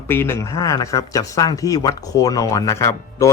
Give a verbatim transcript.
ปีหนึ่งห้านะครับจัดสร้างที่วัดโคนอนนะครับโดย